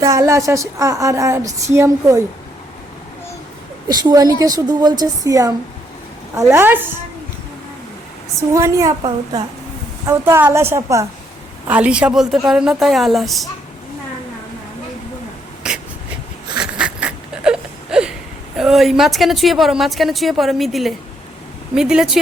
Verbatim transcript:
তাহলে আশা আর আর সিয়াম কই? সুহানিকে শুধু বলছে সিয়াম। আলাস সুহানি আপা, ওটা ওটা আলাস আপা। আলিশা বলতে পারে না তাই আলাস। ওই মাঝখানে ছুঁয়ে পড়ো, মাঝখানে ছুঁয়ে পড়ো, মিদিলে মিদিলে ছুঁয়ে